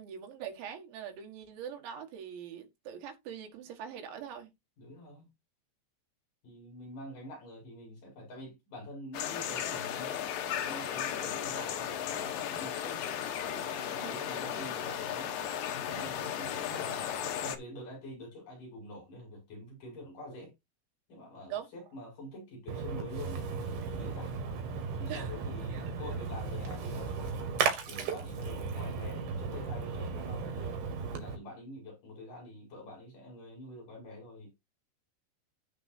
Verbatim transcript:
nhiều vấn đề khác, nên là đương nhiên tới lúc đó thì tự khắc tư duy cũng sẽ phải thay đổi thôi. Đúng rồi, thì mình mang gánh nặng rồi thì mình sẽ phải, tại vì bản thân đợt i tê, đợt trước i tê bùng nổ nên là việc kiếm kiếm việc quá dễ. Nhưng mà, mà sếp mà không thích thì tuyển sinh mới luôn. Thì cơ hội việc làm thì bạn ấy nghỉ việc một thời gian thì vợ bạn ấy sẽ người như bây giờ có em bé rồi,